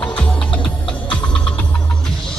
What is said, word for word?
(no speech)